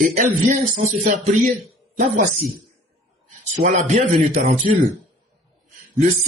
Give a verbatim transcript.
et elle vient sans se faire prier. La voici. Sois la bienvenue, Tarentule. Le